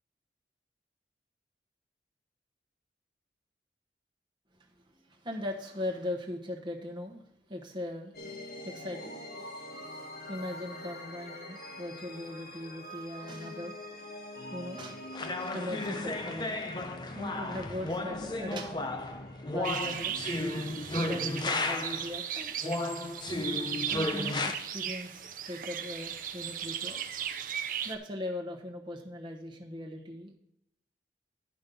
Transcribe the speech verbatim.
And that's where the future get you know ex- uh, exciting. Imagine combining virtual reality with A I and other you know Now let's do the immersive same technology. thing, but clap. The words One that single adapt clap. One, vibration, two, three. intelligence, and ideas. One, two, Even three. experience take up uh, uniquely to us. That's a level of you know personalization reality